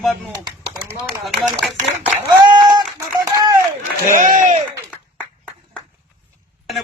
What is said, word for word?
સન્માન કરશે. ભારત માતા કી જય.